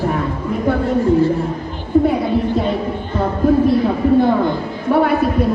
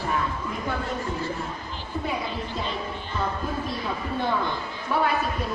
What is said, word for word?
มีความยินดีนะคุณแม่ก็ดีใจขอบคุณพี่ขอบคุณน้องเมื่อวานสิเป็น